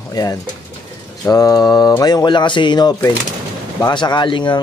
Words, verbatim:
Ayan. So, ngayon ko lang kasi inopen. Baka sakaling ang